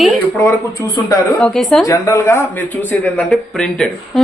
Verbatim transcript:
ఇప్పటి వరకు చూసుంటారు. జనరల్ గా మీరు చూసేది ఏంటంటే ప్రింటెడ్